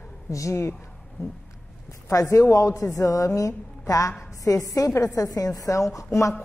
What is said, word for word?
de fazer o autoexame, tá? Ser sempre essa atenção, uma